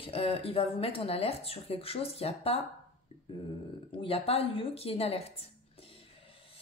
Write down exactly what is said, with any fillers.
euh, il va vous mettre en alerte sur quelque chose qui a pas, euh, où il n'y a pas lieu qui est une alerte.